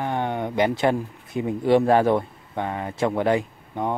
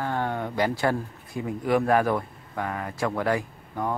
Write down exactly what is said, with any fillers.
bén chân khi mình ươm ra rồi và trồng vào đây nó